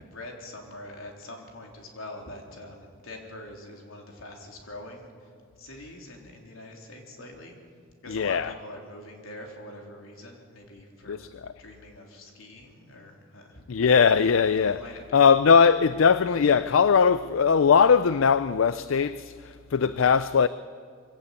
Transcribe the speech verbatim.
read somewhere at some point as well that um, Denver is, is one of the fastest growing cities in, in the United States lately. Because yeah. a lot of people are moving there for whatever reason, maybe for this guy. dreaming of skiing or. Uh, yeah, yeah, yeah. Um, no, it, it definitely, yeah. Colorado, a lot of the Mountain West states for the past like